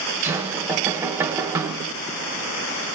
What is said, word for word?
(no speech)